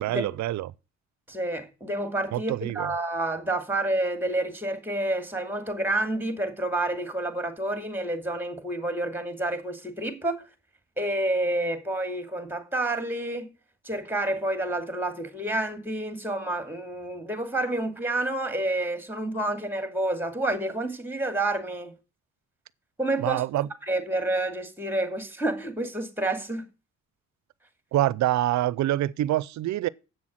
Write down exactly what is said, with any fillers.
Bello, De- bello, sì, devo partire molto figo. da, da fare delle ricerche, sai, molto grandi per trovare dei collaboratori nelle zone in cui voglio organizzare questi trip e poi contattarli, cercare poi dall'altro lato i clienti, insomma, mh, devo farmi un piano e sono un po' anche nervosa. Tu hai dei consigli da darmi? Come Ma, posso ma fare per gestire questo, questo stress? guarda, quello che ti posso dire.